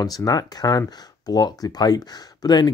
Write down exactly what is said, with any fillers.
and that can block the pipe. But then